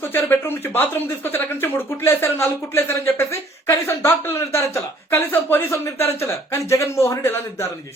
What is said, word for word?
వచ్చారు, బెడ్రూమ్ నుంచి బాత్రూమ్ తీసుకొచ్చారు, అక్కడి నుంచి మూడు కుట్లేశారు, నాలుగు కుట్లేశారని చెప్పేసి కనీసం డాక్టర్లు నిర్ధారించాల, కనీసం పోలీసులు నిర్ధారించాల. కానీ జగన్మోహన్ రెడ్డి ఎలా నిర్ధారణ చేశారు?